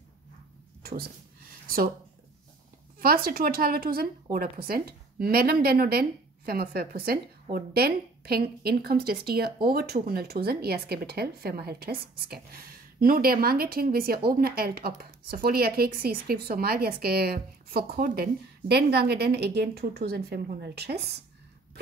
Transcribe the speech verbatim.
tausend. So first total tausend oder procent, mellem den og den femogfyrre procent, og den penge indkomst, der stiger over to hundrede tusind, jeg skal betale femoghalvtreds skat. Nu, der er mange ting, hvis jeg åbner alt op. Selvfølgelig, jeg kan ikke sige, skrive så meget, jeg skal forkorte den. Den gange den er igen to tusind fem hundrede og halvtreds